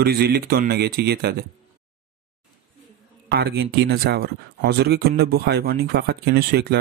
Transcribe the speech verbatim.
bir yuz ellik tonnagacha yetadi. Argentina zavr. Hozirgi kunda bu hayvonning faqatgina suyaklari